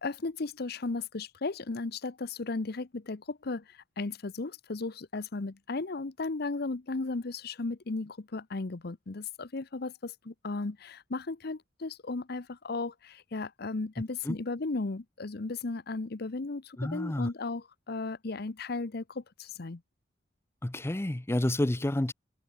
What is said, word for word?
öffnet sich doch schon das Gespräch und anstatt dass du dann direkt mit der Gruppe eins versuchst, versuchst du erst mal mit einer und dann langsam und langsam wirst du schon mit in die Gruppe eingebunden. Das ist auf jeden Fall was, was du, ähm, machen könntest, um einfach auch, ja, ähm, ein bisschen Mhm. Überwindung also, 'n bisschen an Überwindung zu gewinnen Ah. und auch, äh, ja, ein Teil der Gruppe zu sein. Okay, ja, das werde ich garanti